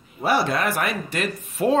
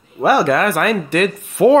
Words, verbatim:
Well, guys, I did four